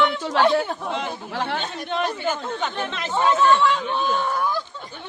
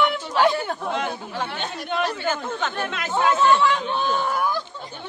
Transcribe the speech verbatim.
চল বাজে